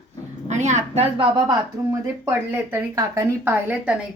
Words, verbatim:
आणि आत्ताच बाबा बाथरूममध्ये पडलेत आणि काकांनी पाहिलेत त्यांना